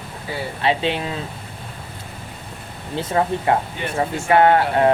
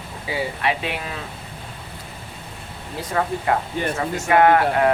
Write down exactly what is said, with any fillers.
Oke. Okay. I think Miss Rafika. Yes, Miss Rafika. Miss Rafika. Uh,